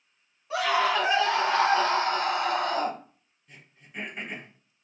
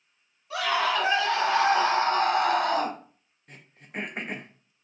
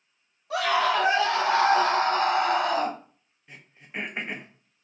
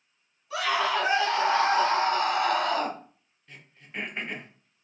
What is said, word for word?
(no speech)